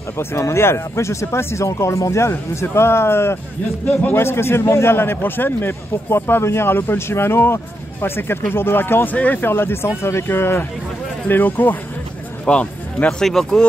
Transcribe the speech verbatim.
La prochaine euh, mondial. Après, je sais pas s'ils ont encore le mondial. Je sais pas euh, où est-ce que c'est le mondial l'année prochaine, mais pourquoi pas venir à l'Open Shimano, passer quelques jours de vacances et faire la descente avec euh, les locaux. Bon, merci beaucoup.